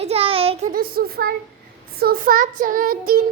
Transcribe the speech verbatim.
এই যে এখানে সোফার সোফা তিন